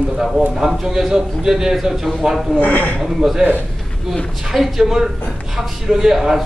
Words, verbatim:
것하고 남쪽에서 북에 대해서 정부 활동을 하는 것에 그 차이점을 확실하게 알